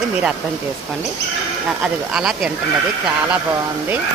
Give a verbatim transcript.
మీరు అర్థం చేసుకోండి. అది అలా తింటున్నది చాలా బాగుంది.